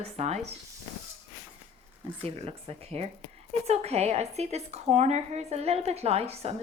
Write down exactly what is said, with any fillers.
the side and see what it looks like here. It's okay. I see this corner here is a little bit light, so I'm